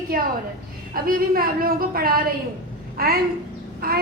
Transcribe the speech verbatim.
क्या हो रहा है। अभी अभी मैं आप लोगों को पढ़ा रही हूँ। I am